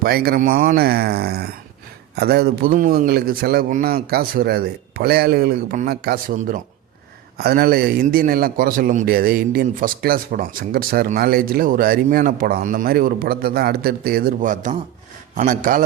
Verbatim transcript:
பயங்கரமான, அதாவது புதுமுகங்களுக்கு செலவு பண்ணால் காசு வராது, பழைய ஆளுகளுக்கு பண்ணால் காசு வந்துடும். அதனால் இந்தியன் எல்லாம் குறை சொல்ல முடியாது. இந்தியன் ஃபஸ்ட் கிளாஸ் படம், சங்கர் சார் நாலேஜில் ஒரு அருமையான படம். அந்த மாதிரி ஒரு படத்தை தான் அடுத்தடுத்து எதிர்பார்த்தோம். ஆனால் கால